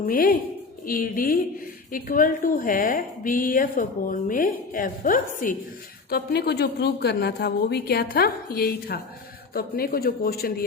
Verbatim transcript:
में E D equal to है B F upon में एफ सी। तो अपने को जो प्रूव करना था वो भी क्या था, यही था। तो अपने को जो क्वेश्चन दिया